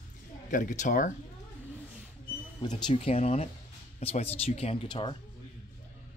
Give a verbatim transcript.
Got a guitar with a toucan on it. That's why it's a toucan guitar.